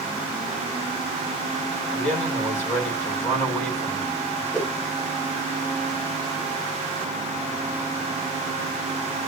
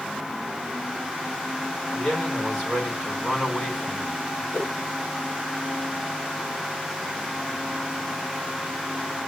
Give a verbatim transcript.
Lim was ready to run away from him.